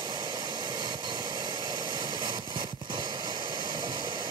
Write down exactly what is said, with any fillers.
(no speech)